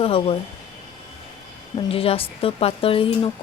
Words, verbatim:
हवं आहे, म्हणजे जास्त पातळही नको